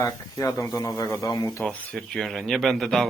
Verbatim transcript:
Jak jadę do nowego domu, to stwierdziłem, że nie będę dawał